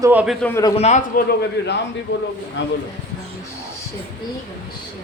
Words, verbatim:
तो अभी तुम रघुनाथ बोलोगे, अभी राम भी बोलोगे। हाँ बोलो।